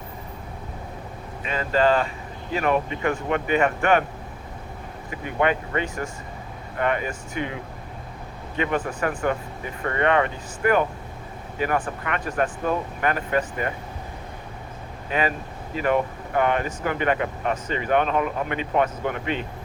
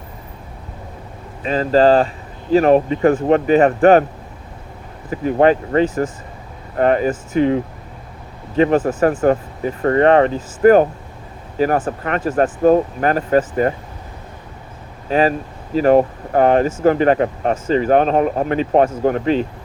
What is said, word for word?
And, uh, you know, because what they have done, particularly white racists, uh, is to give us a sense of inferiority still in our subconscious that still manifests there. And, you know, uh, this is going to be like a, a series. I don't know how, how many parts it's going to be.